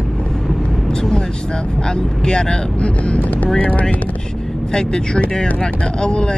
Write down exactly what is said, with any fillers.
Too much stuff. I gotta mm-mm, rearrange, take the tree down, like the overlay.